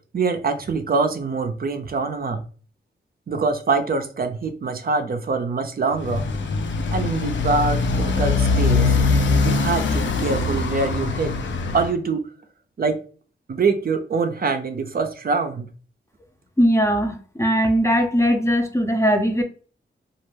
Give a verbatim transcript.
We are actually causing more brain trauma because fighters can hit much harder for much longer. And in the war physical space, you had to be careful where you hit, or you to like break your own hand in the first round. Yeah, and that leads us to the heavyweight.